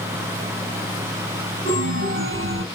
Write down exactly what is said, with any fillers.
(no speech)